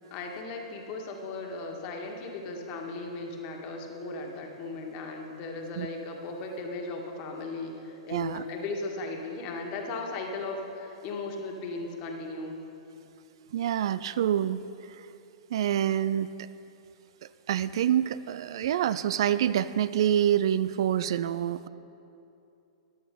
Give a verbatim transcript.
I think like people suffered uh, silently because family image matters more at that moment, and there is a like a perfect image of a family Yeah. in every society, and that's how cycle of emotional pains continue. Yeah, true. And I think, uh, yeah, society definitely reinforce, you know,